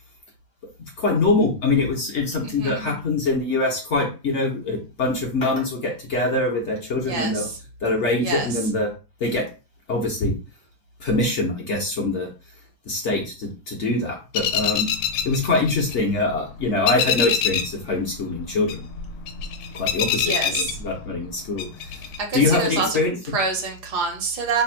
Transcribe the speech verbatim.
quite normal. I mean, it was it was something that happens in the U S quite, you know, a bunch of mums will get together with their children yes. and they'll, they'll arrange yes. it, and then the, they get, obviously, permission, I guess, from the, the state to, to do that. But um, it was quite interesting. Uh, you know, I had no experience of homeschooling children. Quite the opposite. Yes. About running a school. I could see there's lots of pros and cons to that.